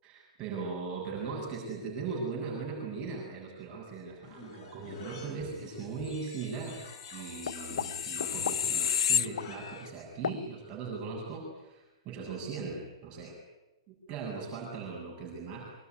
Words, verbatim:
Pero, pero no, es que este- tenemos buena, buena comida. Eh, los peruanos tienen la fama. La comida peruana tal vez es muy similar. Y, y porque no sé, platos, o sea, aquí los platos que conozco, muchos son cien no sé. Claro, nos falta lo, lo que es de mar,